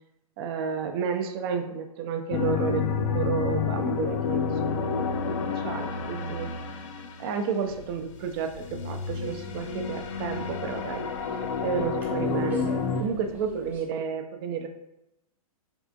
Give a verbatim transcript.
ehm, mensola in cui mettono anche loro le loro bambole che sono artificiali, quindi e anche questo è stato un bel progetto che ho fatto, ci ho messo qualche te- tempo, però dai, è venuto fuori bene. Comunque se vuoi puoi venire, puoi venire